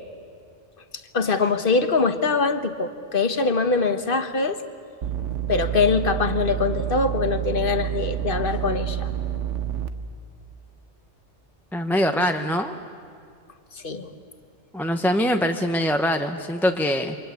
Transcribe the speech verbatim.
o sea, como seguir como estaban, tipo, que ella le mande mensajes, pero que él capaz no le contestaba porque no tiene ganas de, de hablar con ella. Es medio raro, ¿no? Sí. O no sé, a mí me parece medio raro. Siento que